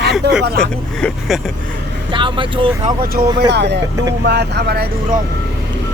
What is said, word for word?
แอนเดอร์วันหลังจะเอามาโชว์เขาก็โชว์ไม่ได้เนี่ยดูมาทำอะไรดูร่อง